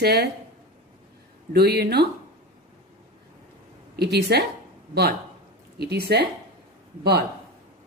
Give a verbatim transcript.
Sir, do you know? It is a ball. It is a ball.